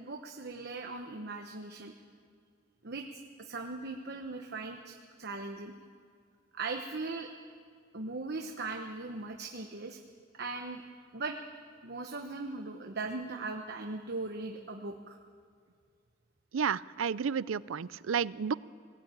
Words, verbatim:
Books rely on imagination, which some people may find ch- challenging. I feel movies can't give much details, and but most of them do, doesn't have time to read a book. Yeah, I agree with your points. Like book